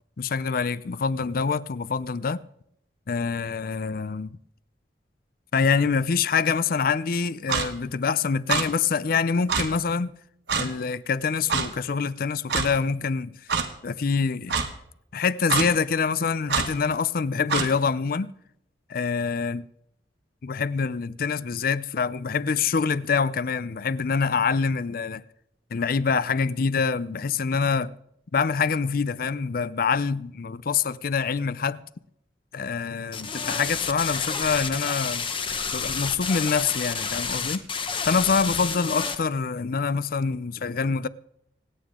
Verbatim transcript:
مش هكدب عليك، بفضل دوت وبفضل ده. آه، فيعني ما فيش حاجة مثلا عندي آه، بتبقى أحسن من التانية، بس يعني ممكن مثلا ال- كتنس وكشغل التنس وكده ممكن يبقى في حتة زيادة كده، مثلا حتة إن أنا أصلا بحب الرياضة عموما. آه، وبحب التنس بالذات، ف- وبحب الشغل بتاعه كمان، بحب إن أنا أعلم ال- اللعيبة حاجة جديدة، بحس إن أنا بعمل حاجة مفيدة، فاهم؟ ب- بعلم، ما بتوصل كده علم لحد. آه، بتبقى حاجة بصراحة أنا بشوفها إن أنا ببقى مبسوط من نفسي، يعني فاهم قصدي؟ فأنا بصراحة بفضل أكتر إن أنا مثلا شغال مدرب